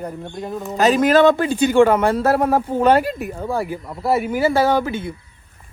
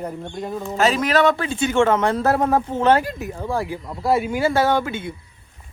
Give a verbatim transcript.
കരിമീനെ പിടിച്ചിരിക്കോട്ടെ. അമ്മ എന്തായാലും വന്നാൽ പൂളാനെ കിട്ടി, അത് ഭാഗ്യം. അപ്പൊ കരിമീൻ എന്തായാലും നമ്മ പിടിക്കും.